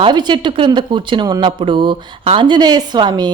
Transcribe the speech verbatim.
రావి చెట్టు క్రింద కూర్చుని ఉన్నప్పుడు ఆంజనేయ స్వామి